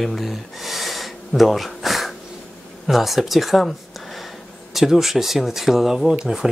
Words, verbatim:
לדור. נעשה פתיחה, תדעו שעשינו תחילה לעבוד,